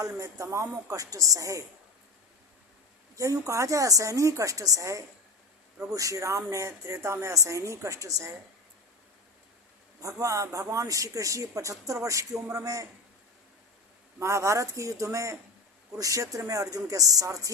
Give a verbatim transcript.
में तमामों कष्ट सहे। या यूँ कहा जाए असहनीय कष्ट सहे। प्रभु श्री राम ने त्रेता में असहनीय कष्ट सहे। भगवान भगवान श्री कृष्ण पचहत्तर वर्ष की उम्र में महाभारत के युद्ध में कुरुक्षेत्र में अर्जुन के सारथी